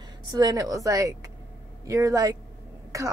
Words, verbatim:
So then it was like, you're like